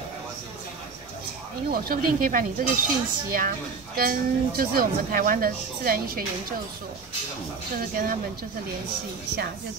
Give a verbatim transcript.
因为我说不定可以把你这个讯息啊，跟就是我们台湾的自然医学研究所，就是跟他们就是联系一下，就